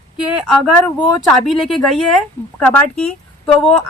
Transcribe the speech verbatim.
कि अगर वो चाबी लेके गई है कबाड़ की तो वो